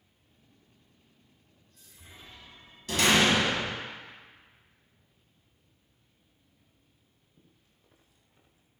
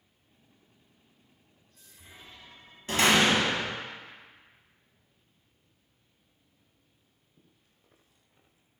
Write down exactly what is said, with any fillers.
(no speech)